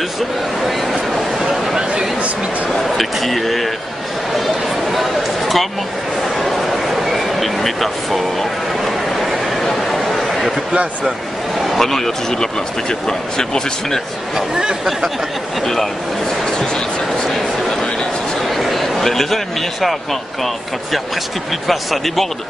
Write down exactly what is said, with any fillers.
Et qui est comme une métaphore. Il n'y a plus de place là. Oh non, il y a toujours de la place, t'inquiète pas. C'est un professionnel. De la... Les gens aiment bien ça quand, quand, quand il y a presque plus de place, ça déborde.